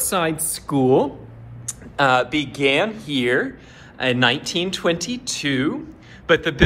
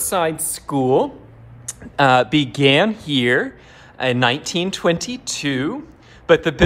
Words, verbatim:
Side School uh, began here in nineteen twenty-two, but the